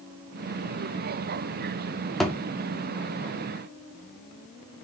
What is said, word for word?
(no speech)